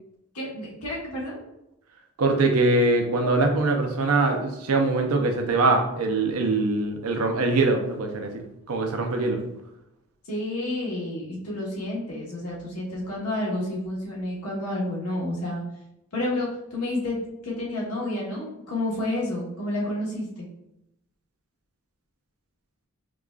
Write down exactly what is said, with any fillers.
¿Qué, qué, perdón? Corte que cuando hablas con una persona llega un momento que se te va el, el, el, rom- el hielo, lo puedes llegar a decir. Como que se rompe el hielo. Sí, y tú lo sientes, o sea, tú sientes cuando algo sí funciona y cuando algo no, o sea, por ejemplo, tú me dijiste que tenías novia, ¿no? ¿Cómo fue eso? ¿Cómo la conociste?